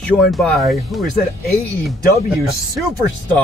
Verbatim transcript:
joined by, who is that, A E W superstar.